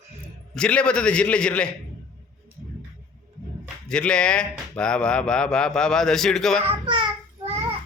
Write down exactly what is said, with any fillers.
ಜಿರ್ಲೆ ಬರ್ತದೆ, ಜಿರ್ಲೆ ಜಿರ್ಲೆ ಜಿರ್ಲೆ ಬಾ ಬಾ ಬಾ ಬಾ ಬಾ ಬಾ ದರ್ಶಿ ಹಿಡ್ಕೊ ಬಾ.